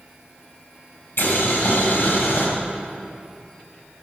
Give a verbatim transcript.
(no speech)